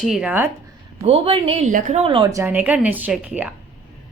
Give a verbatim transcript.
जी रात गोबर ने लखनऊ लौट जाने का निश्चय किया।